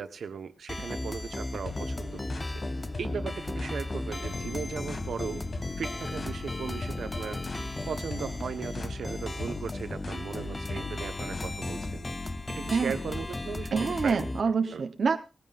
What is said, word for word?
যাচ্ছে এবং সেখানে কোনো কিছু আপনার অপছন্দ হচ্ছে। এই ব্যাপারটা একটু শেয়ার করবেন যে জিমে যাওয়ার পরেও ফিট থাকার বিষয়ে কোন বিষয়টা আপনার পছন্দ হয়নি অথবা সে হয়তো ভুল করছে এটা আপনার মনে হচ্ছে, এটা নিয়ে আপনারা কথা বলছেন। এটা কি হ্যাঁ, শেয়ার করার মতো কোনো বিষয় নাকি হ্যাঁ, হ্যাঁ, প্রাইভেট থাকতে অবশ্যই। হবে? না